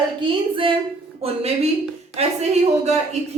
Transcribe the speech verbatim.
alkenes हैं उनमें भी ऐसे ही होगा,